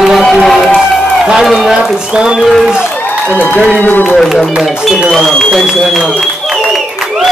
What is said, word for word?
Highland Rapids Founders and the Dirty River Boys up next. Stick around. Thanks for hanging out.